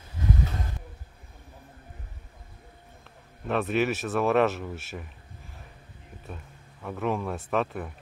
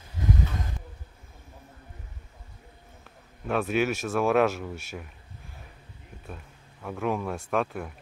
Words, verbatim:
Да, зрелище завораживающее. Это огромная статуя.